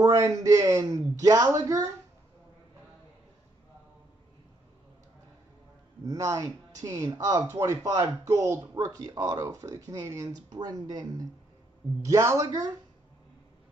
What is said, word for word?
Brendan Gallagher, nineteen of twenty-five, gold rookie auto for the Canadians, Brendan Gallagher.